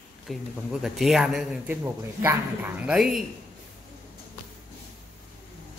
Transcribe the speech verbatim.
Cái còn có cả chè nữa, tiết mục này căng thẳng đấy.